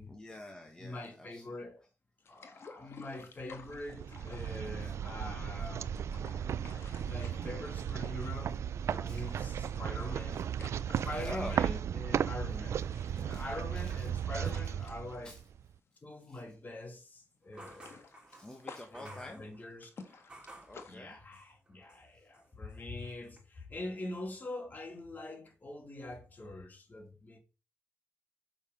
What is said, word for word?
Yeah, yeah. My favorite, my favorite, uh, uh, my favorite superhero is Spider-Man. Spider-Man oh. and Iron Man. Iron Man and Spider-Man are like two of my best uh, movies of all time. Avengers. Okay. Yeah, yeah, yeah. For me, it's and and also I like all the actors that